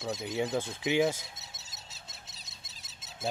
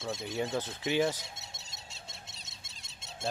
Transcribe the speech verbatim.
protegiendo a sus crías.